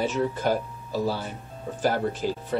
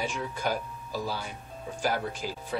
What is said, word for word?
measure, cut, align, or fabricate frames.